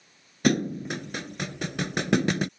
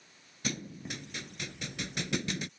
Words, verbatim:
(no speech)